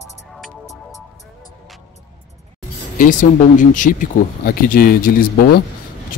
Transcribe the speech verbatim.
Esse é um bondinho típico aqui de, de Lisboa,